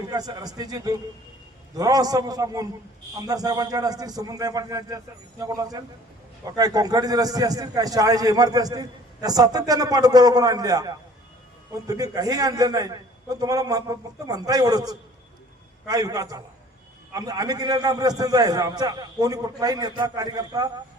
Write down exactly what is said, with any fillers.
विकास रस्त्याची दुरावस्था सांगून आमदार साहेबांच्याकडे असतील, सुमन साहेबांच्या असेल, काही कॉन्क्रीटचे रस्ते असतील, काही शाळेची इमारती असतील, या सातत्यानं पाठपुरावा करून आणल्या, पण तुम्ही काही आणलं नाही. पण तुम्हाला फक्त म्हणता एवढंच काय विकास झाला. आम्ही आम्ही केलेल्या रस्त्याचा आहे. आमच्या कोणी कुठलाही नेता कार्यकर्ता